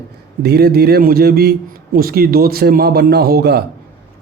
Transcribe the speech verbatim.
धीरे धीरे मुझे भी उसकी दोस्त से माँ बनना होगा।